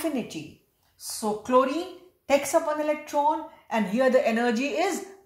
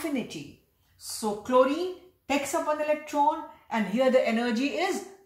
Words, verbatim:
affinity. So chlorine takes up one electron and here the energy is